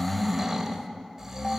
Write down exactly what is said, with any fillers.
(no speech)